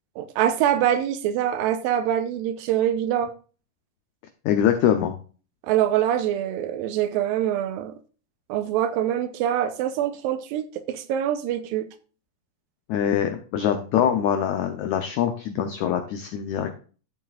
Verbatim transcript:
Assa Bali, c'est ça? Assa Bali Luxury Villa. Exactement. Alors là, j'ai, j'ai quand même, euh, on voit quand même qu'il y a cinq cent trente-huit expériences vécues. Et j'adore, moi, la, la chambre qui donne sur la piscine directe.